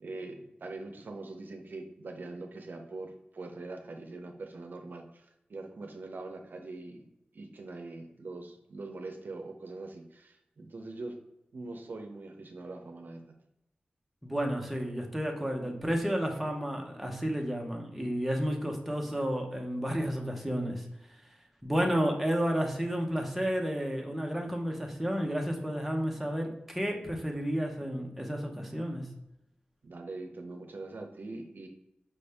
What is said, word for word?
Eh, también muchos famosos dicen que darían lo que sea por poder salir a la calle y ser una persona normal, ir a comerse un helado en la calle y, y que nadie los, los moleste o, o cosas así. Entonces yo no soy muy aficionado a la fama, la verdad. Bueno, sí, yo estoy de acuerdo. El precio de la fama, así le llaman, y es muy costoso en varias ocasiones. Bueno, Edward, ha sido un placer, eh, una gran conversación y gracias por dejarme saber qué preferirías en esas ocasiones. Dale, Víctor, no, muchas gracias a ti y